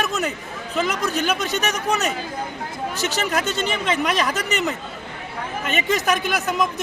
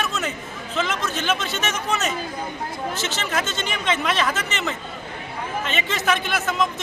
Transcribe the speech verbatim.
कोण आहे? सोलापूर जिल्हा परिषदेचं कोण आहे? शिक्षण खात्याचे नियम काय? माझ्या हातात नियम आहेत. एकवीस तारखेला समाप्त